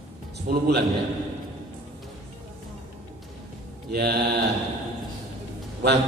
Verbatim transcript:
sepuluh bulan ya. Ya.